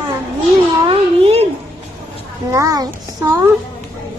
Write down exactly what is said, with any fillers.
Need more? Need? Nice. So